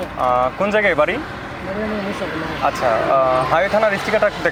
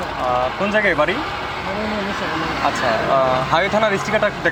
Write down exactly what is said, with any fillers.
কোন জায়গায় বাড়ি? আচ্ছা, হাইওয়ে থানার স্টিকারটা